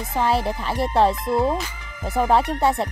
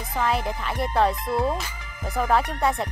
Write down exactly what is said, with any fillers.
Xoay để thả dây tời xuống. Rồi sau đó chúng ta sẽ